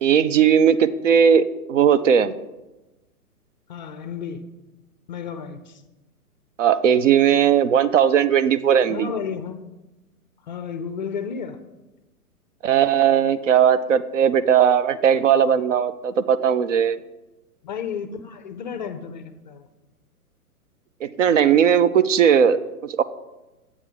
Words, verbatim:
एक जीबी में कितने वो होते हैं? हाँ, एमबी, मेगाबाइट्स। अ, एक जीबी में one thousand twenty four M हाँ बी। भाई, हाँ। हाँ भाई, गूगल कर लिया। क्या बात करते हैं बेटा, मैं टेक वाला बंदा होता तो पता मुझे। भाई इतना इतना टाइम तो नहीं लगता है। इतना टाइम नहीं, मैं वो कुछ कुछ